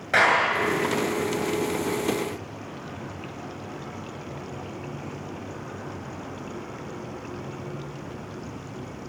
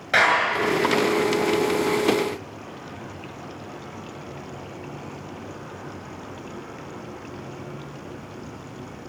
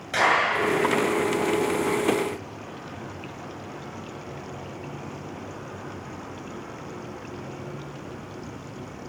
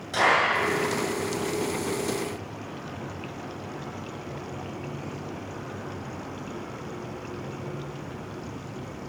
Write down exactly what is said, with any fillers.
(no speech)